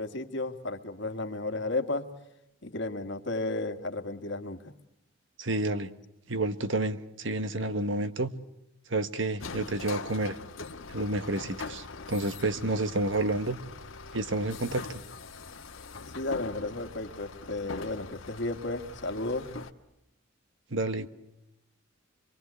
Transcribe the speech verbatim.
sitios para que pruebes las mejores arepas y créeme, no te arrepentirás nunca. Sí, dale. Igual tú también, si vienes en algún momento, sabes que yo te llevo a comer a los mejores sitios. Entonces, pues nos estamos hablando y estamos en contacto. Sí, dale, me parece perfecto. Este, bueno, que estés bien, pues. Saludos. Dale.